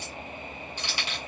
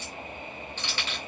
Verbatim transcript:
(no speech)